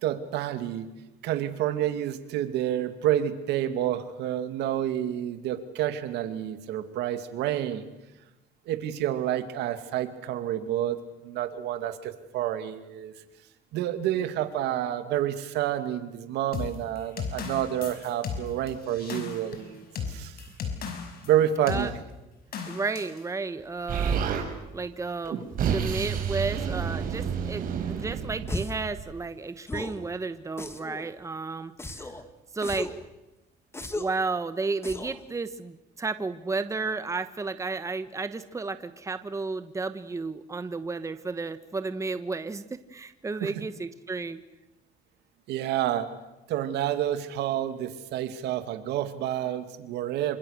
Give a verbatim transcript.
Totally. California used to their predictable, uh, now is the occasionally surprise rain. Episode like a sitcom reboot, not one asked for is. Do, do you have a very sun in this moment and another have the rain for you? It's very funny. Uh, right, right. Um, like um, the Midwest, uh, just it, just like it has like extreme weathers though, right? Um, so like wow, they they get this type of weather. I feel like I, I I just put like a capital W on the weather for the for the Midwest because it gets extreme. Yeah, tornadoes hold the size of a golf ball wherever.